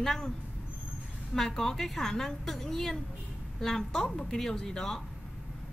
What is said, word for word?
năng mà có cái khả năng tự nhiên làm tốt một cái điều gì đó